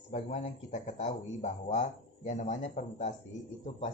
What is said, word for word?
Sebagaimana yang kita ketahui bahwa yang namanya fermentasi itu pasti